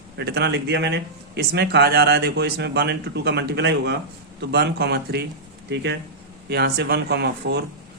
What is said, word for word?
इतना लिख दिया मैंने। इसमें कहा जा रहा है देखो, इसमें वन इंटू टू का मल्टीप्लाई होगा तो वन कॉमा थ्री, ठीक है, यहाँ से वन कॉमा फोर,